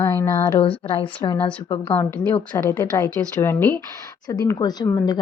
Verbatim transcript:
అయినా రోజ్ రైస్‌లో అయినా సూపర్‌గా ఉంటుంది. ఒకసారి అయితే ట్రై చేసి చూడండి. సో దీనికోసం ముందుగా